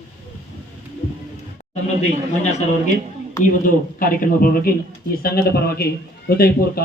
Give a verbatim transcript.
ಸಮೃದ್ಧಿ Manja sir ಅವರಿಗೆ ಈ ಒಂದು ಕಾರ್ಯಕ್ರಮ ಪರವಾಗಿ ಈ ಸಂಘದ ಪರವಾಗಿ ಹೃದಯಪೂರ್ವಕ